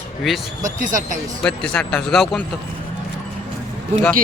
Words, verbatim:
वीस बत्तीस अठ्ठावीस बत्तीस अठ्ठावीस गाव कोणतं?